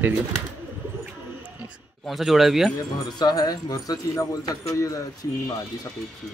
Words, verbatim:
दे दिया। कौन सा जोड़ा है भैया? ये भरसा है, भरसा चीना बोल सकते हो, ये चीनी मादी सफेद चीनी।